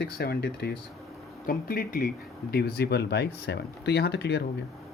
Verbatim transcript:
Six seventy three is completely divisible by seven. तो यहाँ तक क्लियर हो गया।